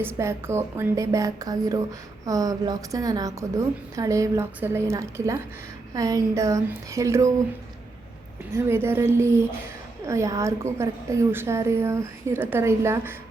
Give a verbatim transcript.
Days back one day back ಆಗಿರೋ ವ್ಲಾಗ್ಸ್ನ ನಾನು ಹಾಕೋದು. ಹಳೆ ವ್ಲಾಗ್ಸ್ ಎಲ್ಲ ಏನು ಹಾಕಿಲ್ಲ. ಆ್ಯಂಡ್ ಎಲ್ಲರೂ ವೆದರಲ್ಲಿ ಯಾರಿಗೂ ಕರೆಕ್ಟಾಗಿ ಹುಷಾರು ಇರೋ ಥರ ಇಲ್ಲ.